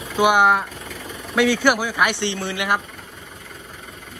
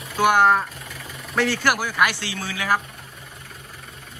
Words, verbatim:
ตัวไม่มีเครื่องผมจะขายสี่หมื่นเลยครับ